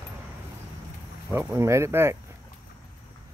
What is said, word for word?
Well, we made it back.